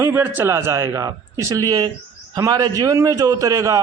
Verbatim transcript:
वहीं व्यर्थ चला जाएगा। इसलिए हमारे जीवन में जो उतरेगा